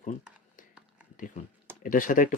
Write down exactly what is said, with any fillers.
দেখুন এটার সাথে একটা